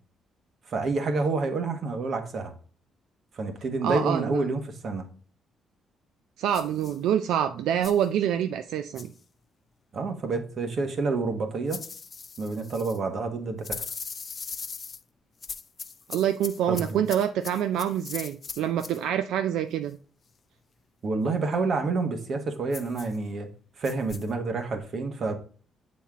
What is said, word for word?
فاي حاجه هو هيقولها احنا هنقول عكسها، فنبتدي اه نضايقه اه من اول يوم في السنه. صعب، دول دول صعب، ده هو جيل غريب اساسا. اه، فبقت ش- شلل ورباطيه ما بين الطلبه بعضها ضد الدكاتره. الله يكون في طب عونك. وانت بقى بتتعامل معاهم ازاي لما بتبقى عارف حاجة زي كده؟ والله بحاول اعملهم بالسياسه شويه، ان انا يعني فاهم الدماغ دي رايحه لفين،